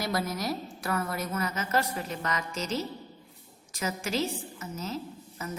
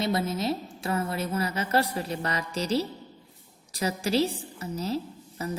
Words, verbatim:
બંનેને ત્રણ વડે ગુણાકાર કરશું એટલે બાર તેરી છત્રીસ અને